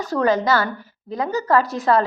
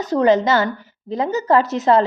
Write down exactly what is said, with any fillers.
சூழல்தான் விலங்கு காட்சி சாலை